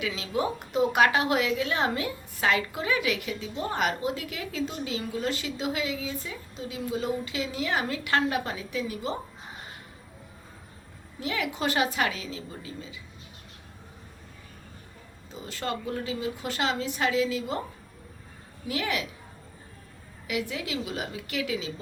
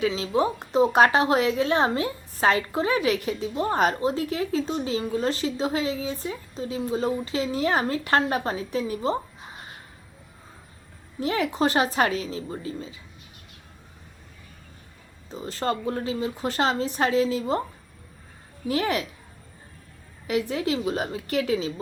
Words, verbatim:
নিব। তো কাটা হয়ে গেলে আমি সাইড করে রেখে দিব। আর ওদিকে কিন্তু ডিমগুলো সিদ্ধ হয়ে গিয়েছে। তো ডিমগুলো উঠিয়ে নিয়ে আমি ঠান্ডা পানিতে নিব, নিয়ে খোসা ছাড়িয়ে নিব ডিমের। তো সবগুলো ডিমের খোসা আমি ছাড়িয়ে নিব, নিয়ে এই যে ডিমগুলো আমি কেটে নিব।